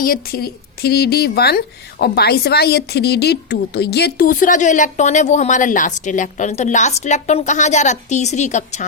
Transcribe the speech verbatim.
ये three three D one और बाईसवां ये थ्री डी टू। तो ये दूसरा जो इलेक्ट्रॉन है वो हमारा लास्ट इलेक्ट्रॉन है। तो लास्ट इलेक्ट्रॉन कहाँ जा रहा है? तीसरी कक्षा